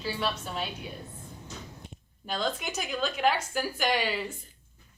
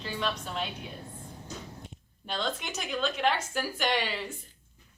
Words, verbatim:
dream up some ideas. Now let's go take a look at our sensors.